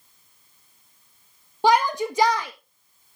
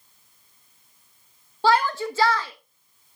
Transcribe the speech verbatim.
Why won't you die?